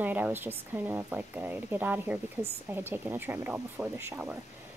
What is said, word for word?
I was just kind of like, I had to get out of here because I had taken a tramadol before the shower.